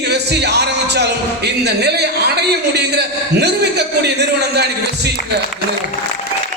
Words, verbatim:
Wastage ஆரம்பிச்சாலும் இந்த நிலையை அடைய முடியுங்கிற நிரூபிக்கக்கூடிய நிறுவனம் தான் இன்னைக்கு வெஸ்டேஜ் நிறுவனம்.